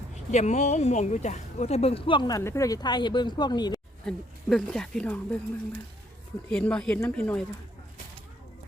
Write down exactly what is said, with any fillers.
เดี๋ยวมองมองอยู่จ้ะโอ้ถ้าเบิ่งพวงนั่นเลยพี่น้องจะทายให้เบิ่งพวงนี้อันเบิ่งจ้ะพี่น้องเบิ่งเบิ่งเบิ่งพูดเห็นบ่เห็นน้ำพี่น้อยบ่